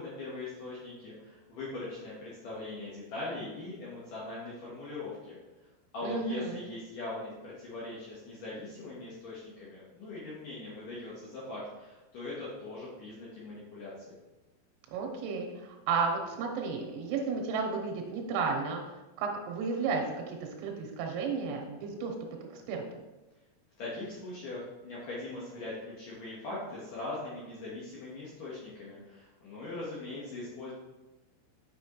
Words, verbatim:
На первые источники, выборочное представление деталей и эмоциональные формулировки. А вот если Мгм. есть явные противоречия с независимыми источниками, ну или мнение выдается за факт, то это тоже признаки манипуляции. Окей. А вот смотри, если материал выглядит нейтрально, как выявляются какие-то скрытые искажения без доступа к эксперту? В таких случаях необходимо сверять ключевые факты с разными независимыми источниками. Ну и, разумеется, использовать